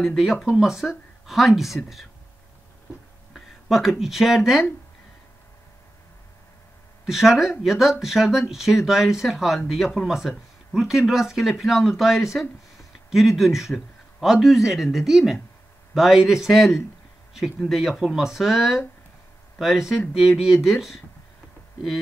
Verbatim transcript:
halinde yapılması hangisidir? Bakın, içeriden dışarı ya da dışarıdan içeri dairesel halinde yapılması. Rutin, rastgele, planlı, dairesel, geri dönüşlü. Adı üzerinde değil mi? Dairesel şeklinde yapılması dairesel devriyedir.